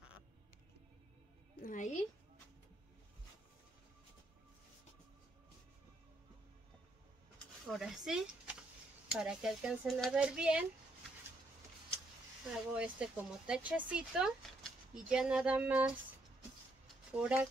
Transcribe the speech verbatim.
Aí. Ahora sí, para que alcancen a ver bien, hago este como tachecito y ya nada más por acá